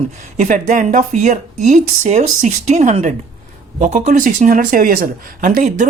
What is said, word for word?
if at the end of year each save sixteen hundred, ఒక్కొక్కరు sixteen hundred save చేశారు అంటే ఇద్దరు